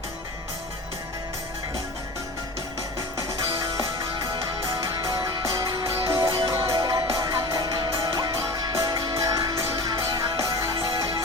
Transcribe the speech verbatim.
(no speech)